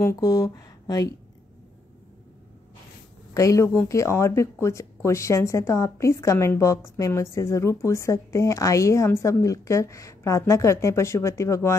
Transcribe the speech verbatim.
लोगों को कई लोगों के और भी कुछ क्वेश्चंस हैं तो आप प्लीज़ कमेंट बॉक्स में मुझसे ज़रूर पूछ सकते हैं। आइए हम सब मिलकर प्रार्थना करते हैं पशुपति भगवान